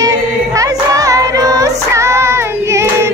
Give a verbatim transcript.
हजारों साल ये